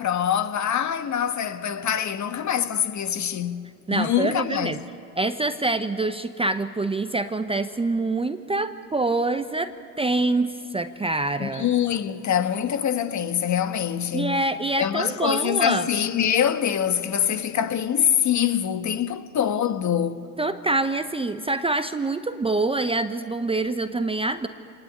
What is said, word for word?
prova. Ai, nossa, eu, eu parei, nunca mais consegui assistir. Não, nunca mais. Essa série do Chicago Police acontece muita coisa tensa, cara. Muita, muita coisa tensa, realmente. E é, e é, é umas coisas boa. Assim, meu Deus, que você fica apreensivo o tempo todo. Total, e assim, só que eu acho muito boa, e a dos bombeiros eu também adoro.